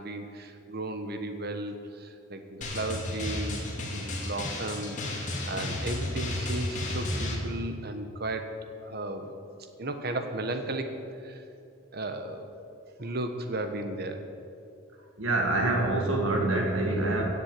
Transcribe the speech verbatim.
been grown very well, like the flourishing mm, blossoms, and everything seems so peaceful and quite, um, you know, kind of melancholic uh, looks have been there. Yeah, I have also heard that. I mean, I have